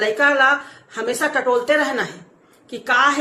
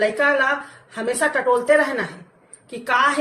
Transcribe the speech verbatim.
लड़का ला हमेशा टटोलते रहना है कि का है